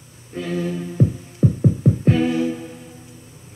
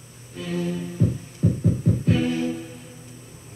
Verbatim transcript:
(no speech)